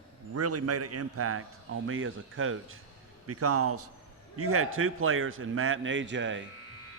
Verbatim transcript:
really made an impact on me as a coach, because you had two players in Matt and A J